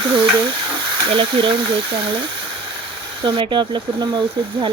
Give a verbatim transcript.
होऊ देऊ. याला फिरवून घेऊ चांगलं. टोमॅटो आपला पूर्ण मऊसूत झाला.